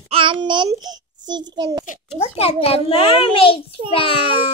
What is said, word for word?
And then she's gonna look at the mermaid's friend.